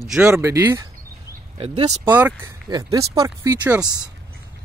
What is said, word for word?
Germany, and this park, yeah, this park features